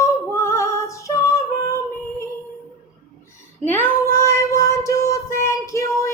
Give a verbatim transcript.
was sure of me. Now I want to thank you.